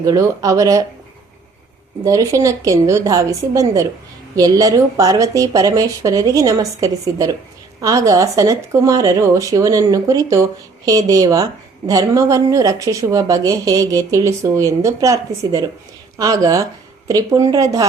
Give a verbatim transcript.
ಗಳು ಅವರ ದರ್ಶನಕ್ಕೆಂದು ಧಾವಿಸಿ ಬಂದರು. ಎಲ್ಲರೂ ಪಾರ್ವತಿ ಪರಮೇಶ್ವರರಿಗೆ ನಮಸ್ಕರಿಸಿದರು. ಆಗ ಸನತ್ಕುಮಾರರು ಶಿವನನ್ನು ಕುರಿತು, ಹೇ ದೇವ, ಧರ್ಮವನ್ನು ರಕ್ಷಿಸುವ ಬಗೆ ಹೇಗೆ ತಿಳಿಸು ಎಂದು ಪ್ರಾರ್ಥಿಸಿದರು. ಆಗ ತ್ರಿಪುಂಡ್ರಧಾರಿ